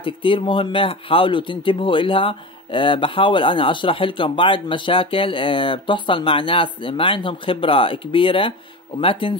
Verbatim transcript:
كتير مهمة، حاولوا تنتبهوا إلها. أه بحاول أنا أشرح لكم بعض مشاكل أه بتحصل مع ناس ما عندهم خبرة كبيرة. وما تنسوا